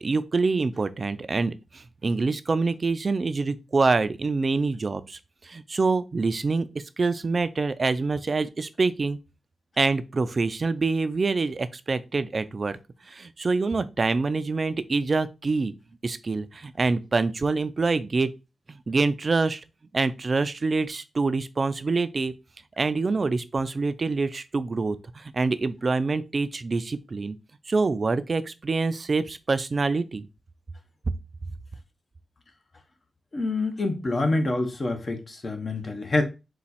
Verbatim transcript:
equally important, and English communication is required in many jobs. So listening skills matter as much as speaking, and professional behavior is expected at work. So you know time management is a key skill, and punctual employee get gain trust, and trust leads to responsibility, and you know responsibility leads to growth, and employment teach discipline. So work experience shapes personality. Mm, employment also affects uh, mental health.